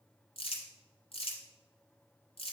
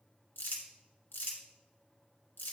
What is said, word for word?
(no speech)